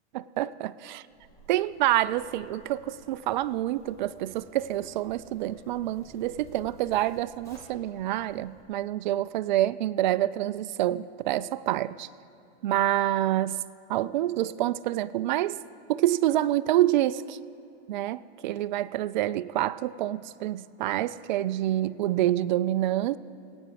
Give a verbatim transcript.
Tem vários, assim, o que eu costumo falar muito para as pessoas, porque assim, eu sou uma estudante, uma amante desse tema, apesar dessa não ser minha área, mas um dia eu vou fazer em breve a transição para essa parte. Mas alguns dos pontos, por exemplo, mais o que se usa muito é o DISC, né? Que ele vai trazer ali quatro pontos principais, que é de o D de dominância,